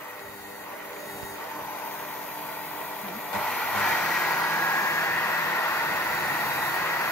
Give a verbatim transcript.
(no speech)